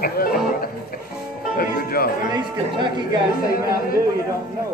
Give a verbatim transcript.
Good job, man. These Kentucky guys say Mountain Dew, you don't know.